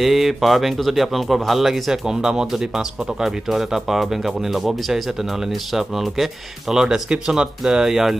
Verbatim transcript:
এই পাৱাৰ বেংকটো যদি আপোনালোকৰ ভাল লাগিছে কম দামত যদি পাঁচশ টকাৰ ভিতৰত এটা পাৱাৰ বেংক আপুনি ল'ব বিচাৰিছে তেনেহলে নিশ্চয় আপোনালোকে তলৰ ডেসক্ৰিপচনত ইয়াৰ